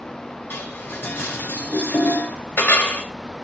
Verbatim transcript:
(no speech)